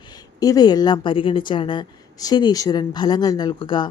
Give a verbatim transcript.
ഇവയെല്ലാം പരിഗണിച്ചാണ് ശനീശ്വരൻ ഫലങ്ങൾ നൽകുക.